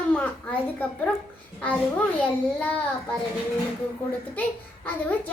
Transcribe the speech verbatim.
அதுக்கப்புறம் அதுவும் எல்லா பறவைகளுக்கும் கொடுத்துட்டு அதுவும்